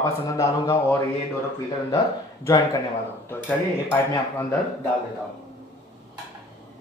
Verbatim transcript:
वापस अंदर डालूंगा और ये दोनों फिल्टर अंदर ज्वाइन करने वाला हूँ। तो चलिए ये पाइप में अंदर डाल देता हूँ।